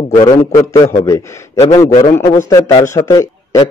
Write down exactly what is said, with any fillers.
গরম করতে হবে এবং গরম অবস্থায় তার সাথে